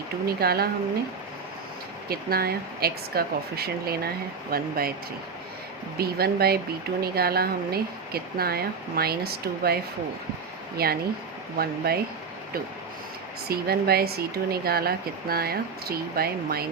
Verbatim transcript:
To निकाला हमने, कितना आया, एक्स का कोफिशिएंट लेना है one by three. B one by B to निकाला हमने, कितना आया, माइनस टू बाई फोर यानी one by two. C one by C to निकाला, कितना आया, थ्री बाई माइनस